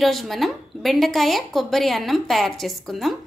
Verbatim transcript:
ఈరోజు మనం బెండకాయ కొబ్బరి అన్నం తయారు చేసుకుందాం.